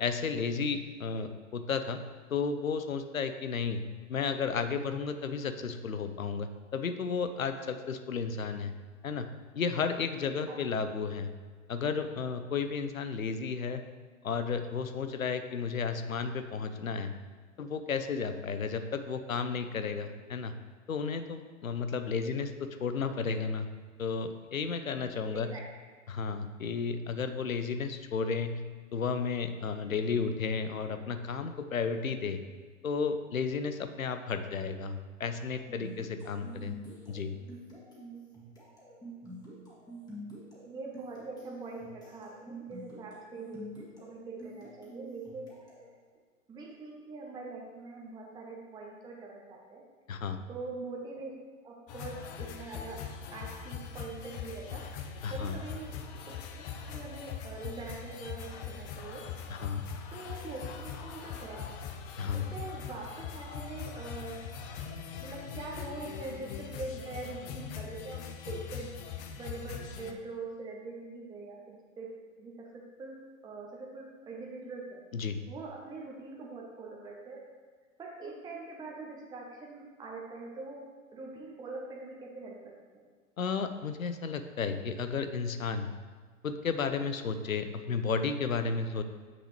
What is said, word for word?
ऐसे लेज़ी अ, होता था, तो वो सोचता है कि नहीं, मैं अगर आगे बढ़ूँगा तभी सक्सेसफुल हो पाऊँगा, तभी तो वो आज सक्सेसफुल इंसान है, है ना? ये हर एक जगह पे लागू है। अगर अ, कोई भी इंसान लेज़ी है और वो सोच रहा है कि मुझे आसमान पे पहुँचना है, तो वो कैसे जा पाएगा जब तक वो काम नहीं करेगा, है ना? तो उन्हें तो म मतलब लेज़ीनेस तो छोड़ना पड़ेगा ना। तो यही मैं कहना चाहूँगा हाँ, कि अगर वो लेज़ीनेस छोड़ें, सुबह में अ, डेली उठें और अपना काम को प्रायोरिटी दें, तो लेज़ीनेस अपने आप हट जाएगा। पैशनेट तरीके से काम करें। जी। ये बहुत ही अच्छा पॉइंट रखा आपने कि जिस हिसाब से लेज़ीनेस को हमें किल करना चाहिए, लेकिन वी सी कि हमारी लाइफ में बहुत सारे पॉइंट्स और टर्न्स आते हैं। हाँ, तो मोटिवेशन ऑफ कोर्स इतना ज़्यादा आज की पॉइंट पे नहीं रहता। हाँ, कभी-कभी कि हमें अ, इम्बैलेंस जो है वो करना चाहिए। हाँ, तो वो मोटिवेशन जो है, हाँ। उसे वापस आने में अ, मतलब क्या रूल्स है, डिसिप्लिन है, रूटीन का, जैसे हम देखते हैं बड़े-बड़े जो सेलिब्रिटीज़ है या फिर जितने भी सक्सेसफुल अ, सक्सेसफुल इंडिविजुअल्स हैं, जी। वो अपने रूटीन को बहुत फॉलो करते हैं। बट एक टाइम के बाद जब डिस्ट्रैक्शन आ जाता है, तो रूटीन फॉलो करने में कैसे हेल्प कर सकते हैं? अ, मुझे ऐसा लगता है कि अगर इंसान खुद के बारे में सोचे, अपने बॉडी के बारे में सोचे